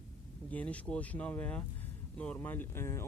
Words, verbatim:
geniş koşuna veya normal e,